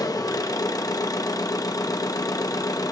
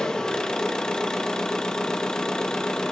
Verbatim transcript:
(no speech)